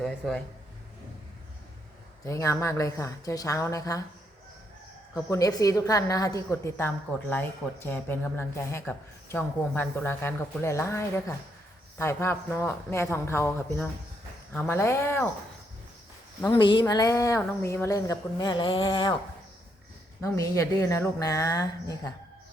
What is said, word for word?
สวยสวยสวยงามมากเลยค่ะเช้าเช้านะคะขอบคุณ เอฟ ซี ทุกท่านนะคะที่กดติดตามกดไลค์กดแชร์เป็นกำลังใจให้กับช่องควงพันตุลาการขอบคุณหลายๆด้วยค่ะถ่ายภาพเนาะแม่ทองเทาค่ะพี่น้องเอามาแล้วน้องหมีมาแล้วน้องหมีมาเล่นกับคุณแม่แล้วน้องหมีอย่าดื้อนะลูกนะนี่ค่ะ